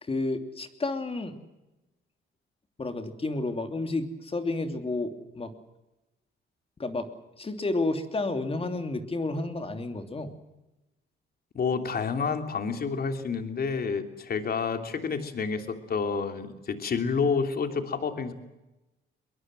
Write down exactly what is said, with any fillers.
그 식당 뭐랄까 느낌으로 막 음식 서빙해 주고 막 그러니까 막 실제로 식당을 운영하는 느낌으로 하는 건 아닌 거죠? 뭐 다양한 방식으로 할 수 있는데 제가 최근에 진행했었던 이제 진로 소주 팝업